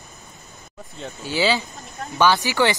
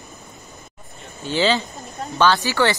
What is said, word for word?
ये बासी को